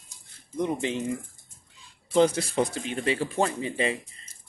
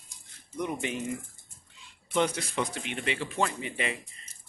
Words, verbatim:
Little Bing. Plus, this is supposed to be the big appointment day.